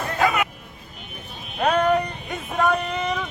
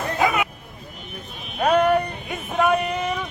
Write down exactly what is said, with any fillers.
এই ইসরায়েল